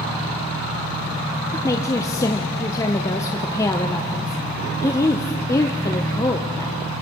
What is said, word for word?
My dear sir, returned the ghost with a pale reluctance, it is fearfully cold.